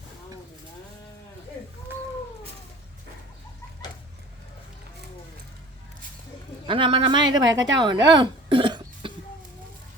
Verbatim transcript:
อันนั้นมันทำไมก็ไปข้าเจ้าเด้อ